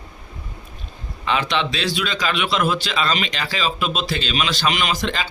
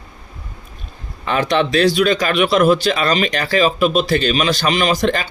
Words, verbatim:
আর তার দেশ জুড়ে কার্যকর হচ্ছে আগামী একই অক্টোবর থেকে, মানে সামনের মাসের এক